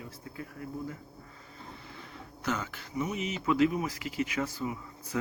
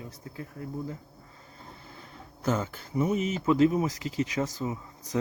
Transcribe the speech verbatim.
Ось таке хай буде. Так, ну і подивимось, скільки часу це